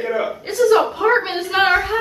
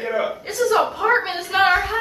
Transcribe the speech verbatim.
Get up. This is an apartment. It's not our house.